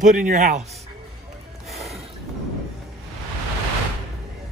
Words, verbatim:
put in your house.